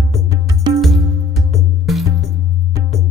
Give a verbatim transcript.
(no speech)